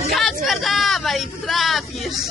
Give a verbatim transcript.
Kacper, dawaj, potrafisz!